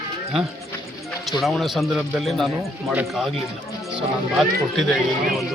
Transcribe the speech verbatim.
ಹಾಂ ಚುನಾವಣೆ ಸಂದರ್ಭದಲ್ಲಿ ನಾನು ಮಾಡೋಕ್ಕಾಗಲಿಲ್ಲ. ಸೊ ನಾನು ಮಾತು ಕೊಟ್ಟಿದ್ದೆ ಇಲ್ಲಿ ಒಂದು